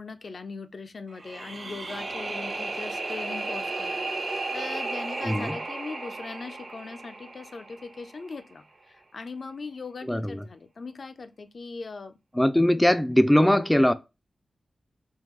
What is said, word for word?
पूर्ण केला न्यूट्रिशनमध्ये आणि योगाचे जे मी टीचर्स ट्रेनिंग कोर्स केला. तर ज्याने काय हं. झालं, की मी दुसऱ्यांना शिकवण्यासाठी ते सर्टिफिकेशन घेतलं आणि मग मी योगा टीचर बरोबर. झाले. तर मी काय करते, की अ मग तुम्ही त्यात डिप्लोमा केला?